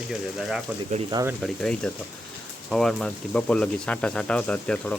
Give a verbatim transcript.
ગયો છે. આખો દી ઘડીક આવે ને ઘડીક રહી જતો. સવારમાંથી બપોર લગી છાંટા છાંટા આવતા. અત્યારે થોડો